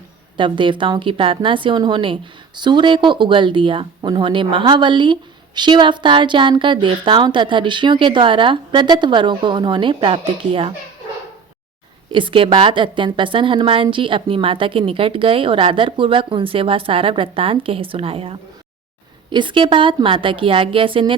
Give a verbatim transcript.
तब देवताओं की प्रार्थना से उन्होंने सूर्य को उगल दिया। उन्होंने महाबली शिव अवतार जानकर देवताओं तथा ऋषियों के द्वारा प्रदत्त वरों को उन्होंने प्राप्त किया। इसके बाद अत्यंत प्रसन्न हनुमान जी अपनी माता के निकट गए और आदरपूर्वक उनसे वह सारा वृत्तांत कह सुनाया। इसके बाद माता की आज्ञा से